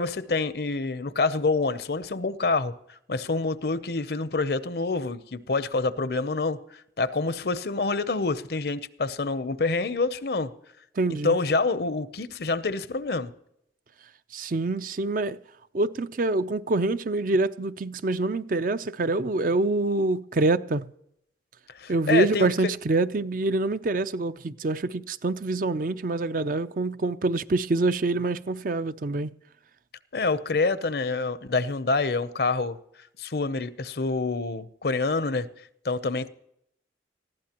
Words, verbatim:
Você tem, e, no caso, igual o Onix. O Onix é um bom carro, mas foi um motor que fez um projeto novo, que pode causar problema ou não. Tá como se fosse uma roleta russa. Tem gente passando algum perrengue e outros não. Entendi. Então já o, o Kicks já não teria esse problema. Sim, sim, mas outro que é o concorrente meio direto do Kicks, mas não me interessa, cara, é o, é o Creta. Eu É, vejo tem o. bastante Creta e ele não me interessa igual o Kicks. Eu acho o Kicks tanto visualmente mais agradável, como, como pelas pesquisas eu achei ele mais confiável também. É, o Creta, né, é da Hyundai, é um carro sul-ameri- é sul-coreano, né? Então também